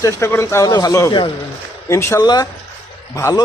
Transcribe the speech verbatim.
চেষ্টা করেন তাহলে ভালো হবে ইনশাল্লাহ। ভালো